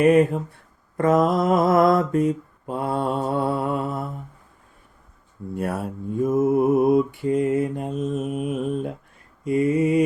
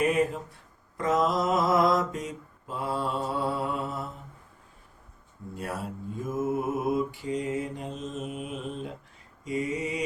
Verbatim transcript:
സ്നേഹം പ്രാപിപ്പാ ഞാൻ യോഗ്യനല്ല.